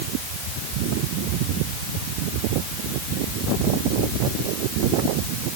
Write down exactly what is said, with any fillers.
(no speech)